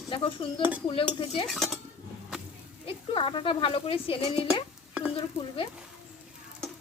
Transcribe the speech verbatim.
দেখো সুন্দর ফুলে উঠেছে। একটু আটাটা ভালো করে সেলে নিলে সুন্দর ফুলবে।